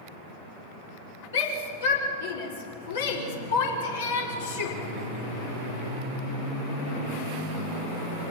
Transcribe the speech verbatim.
Mister Penis, please point and shoot.